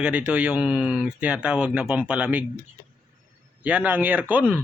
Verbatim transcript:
Dito yung tinatawag na pampalamig. Yan ang aircon.